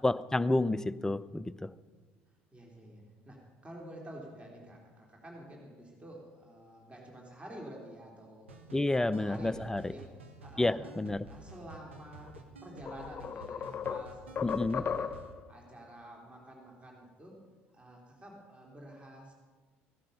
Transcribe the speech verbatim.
Wah, canggung di situ, begitu. Iya iya iya. Nah, kalau boleh tahu juga nih Kak, Kakak kan mungkin di situ, eee, nggak cuman sehari berarti ya atau Iya beberapa bener, hari nggak gitu sehari. mungkin heeh. Iya, Nah, bener. selama perjalanan gitu ya dari pas mulai Mhm. dari acara makan-makan itu, eee, Kakak, eee, berhas